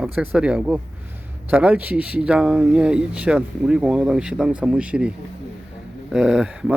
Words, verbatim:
액세서리하고 자갈치 시장에 위치한 우리공화당 시당 사무실이 에,